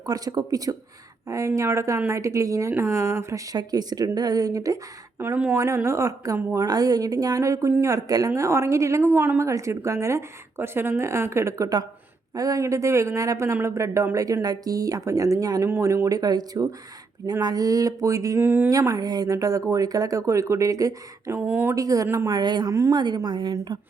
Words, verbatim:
കുറച്ചൊക്കെ ഒപ്പിച്ചു. ഞാൻ അവിടെയൊക്കെ നന്നായിട്ട് ക്ലീൻ ഫ്രഷാക്കി വെച്ചിട്ടുണ്ട്. അത് കഴിഞ്ഞിട്ട് നമ്മൾ മോനെ ഒന്ന് ഉറക്കാൻ പോവാണ്. അത് കഴിഞ്ഞിട്ട് ഞാനൊരു കുഞ്ഞു ഉറക്കുക, അല്ലെങ്കിൽ ഉറങ്ങിയിട്ടില്ലെങ്കിൽ ഫോണുമ്പോൾ കളിച്ചെടുക്കും. അങ്ങനെ കുറച്ച് നേരം ഒന്ന് കിടക്കും കേട്ടോ. അത് കഴിഞ്ഞിട്ട് ഇത് വൈകുന്നേരം അപ്പോൾ നമ്മൾ ബ്രെഡ് ഓംലേറ്റ് ഉണ്ടാക്കി. അപ്പോൾ അത് ഞാനും മോനും കൂടി കഴിച്ചു. പിന്നെ നല്ല പൊരിഞ്ഞ മഴയായിരുന്നു കേട്ടോ. അതൊക്കെ കോഴിക്കളൊക്കെ കോഴിക്കോടിലേക്ക് ഓടി കയറുന്ന മഴ, അമ്മ അതിന് മഴയാണ് കേട്ടോ.